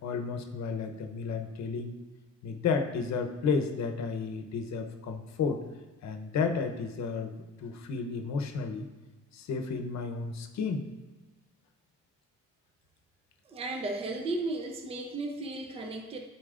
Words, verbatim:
almost while like the meal I'm telling me that deserve place, that I deserve comfort, and that I deserve to feel emotionally safe in my own skin. And healthy meals make me feel connected